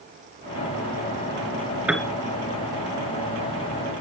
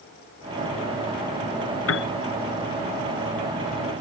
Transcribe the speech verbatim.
(no speech)